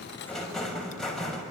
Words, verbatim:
(no speech)